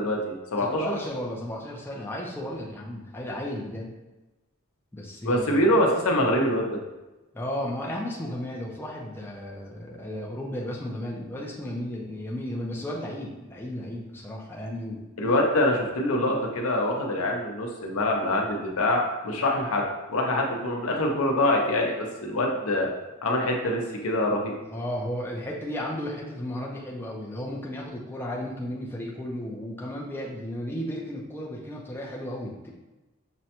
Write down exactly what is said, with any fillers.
دلوقتي سبعتاشر ستاشر ولا سبعتاشر سنه، عيل صغير يا عم، عيل عيل بجد. بس بس بيقولوا اساسا مغربي الواد ده. اه ما يا عم اسمه جمال، وفي واحد آه، اوروبي يبقى اسمه جمال، الواد اسمه يميل يميل جمال، بس الواد لعيب لعيب لعيب بصراحه يعني. الواد ده انا شفت له لقطه كده واخد العيال من نص الملعب من عند الدفاع، مش راح لحد وراح لحد الكوره في الاخر، الكوره ضاعت يعني، بس الواد ده عمل حته ميسي كده رهيب. اه هو الحته دي عنده، حته المهارات دي حلوه قوي، اللي هو ممكن ياخد الكوره عادي، ممكن يجي الفريق كله، وكمان بي- لما بيجي بيركن الكوره بيركنها بطريقه حلوه قوي.